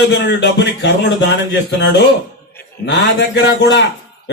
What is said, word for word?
డబ్బుని కర్ణుడు దానం చేస్తున్నాడు. నా దగ్గర కూడా